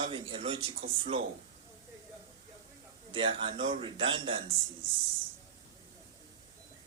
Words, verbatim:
having a logical flow. There are no redundancies.